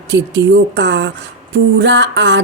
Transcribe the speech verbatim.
तिथियों का पूरा